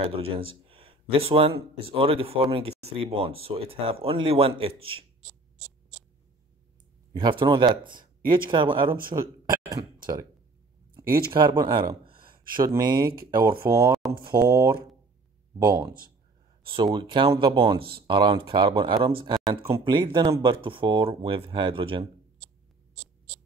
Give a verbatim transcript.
hydrogens. This one is already forming three bonds, so it have only one H. You have to know that each carbon atom should sorry, each carbon atom should make or form four bonds. So we count the bonds around carbon atoms and complete the number to four with hydrogen